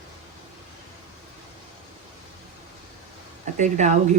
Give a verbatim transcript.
आता एक डाव घेऊ.